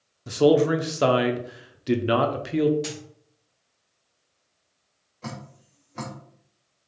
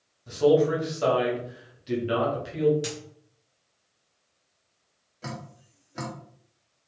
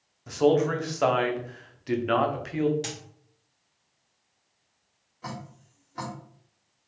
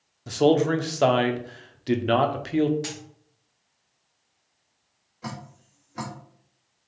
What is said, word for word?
The soldiering side did not appeal